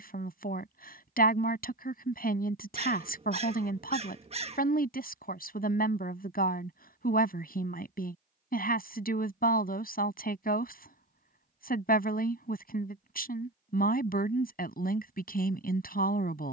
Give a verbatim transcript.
from the fort, Dagmar took her companion to task for holding in public friendly discourse with a member of the guard, whoever he might be. "It has to do with Baldos, I'll take oath," said Beverly, with conviction. My burdens at length became intolerable.